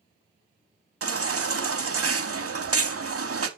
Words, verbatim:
(no speech)